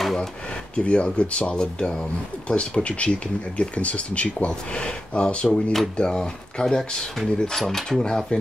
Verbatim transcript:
to uh, give you a good solid um, place to put your cheek and, and get consistent cheek weld. Uh, so we needed uh, Kydex, we needed some two and a half inch